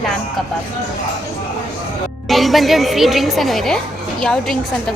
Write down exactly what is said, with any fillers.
Lamb ಕಬಾಬ್. ಇಲ್ಲಿ ಬಂದರೆ ಒಂದು ಫ್ರೀ ಡ್ರಿಂಕ್ಸ್ ಏನೋ ಇದೆ. ಯಾವ ಡ್ರಿಂಕ್ಸ್ ಅಂತ